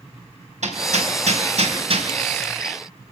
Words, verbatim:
(no speech)